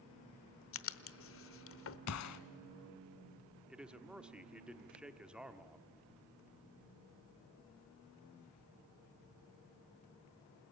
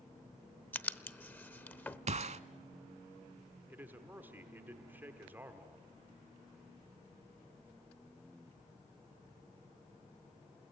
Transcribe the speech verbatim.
It is a mercy he didn't shake his arm off.